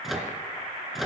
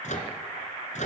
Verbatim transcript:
(no speech)